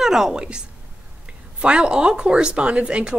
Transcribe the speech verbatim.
Not always. File all correspondence and